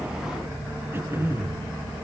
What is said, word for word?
(no speech)